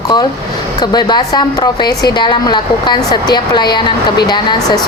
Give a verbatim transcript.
kebebasan profesi dalam melakukan setiap pelayanan kebidanan sesuai